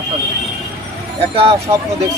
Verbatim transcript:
একটা স্বপ্ন দেখছি।